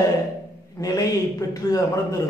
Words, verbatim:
நிலையை பெற்று அமர்ந்திருந்தார்.